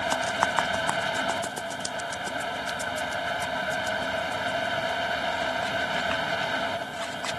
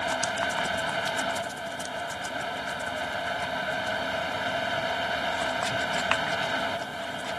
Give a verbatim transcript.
(no speech)